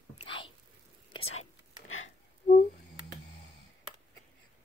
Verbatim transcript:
Hi, guess what? Ooh.